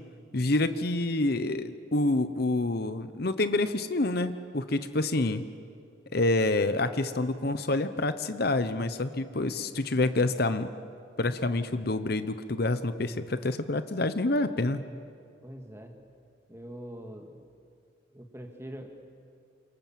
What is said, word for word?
vira que o, o não tem benefício nenhum, né? Porque, tipo assim, é, a questão do console é a praticidade, mas só que pô, se tu tiver que gastar praticamente o dobro aí do que tu gasta no P C pra ter essa praticidade, nem vale a pena. Pois é. Eu, eu prefiro.